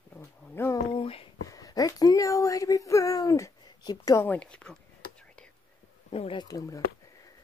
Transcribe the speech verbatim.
No, no, no. There's nowhere to be found. Keep going, keep going. It's right there. No, that's Luminor.